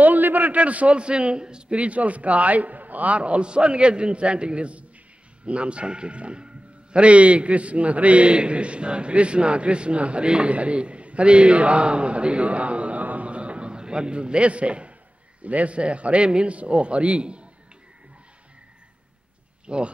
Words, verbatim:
All liberated souls in spiritual sky are also engaged in chanting this Nam Sankirtan. Hare Krishna, Hare Krishna, Krishna Krishna, Hare Hare, Hare Ram, Hare Ram. What do they say? They say Hare means, oh Hari. Oh